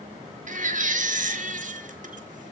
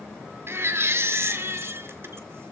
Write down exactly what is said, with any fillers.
(no speech)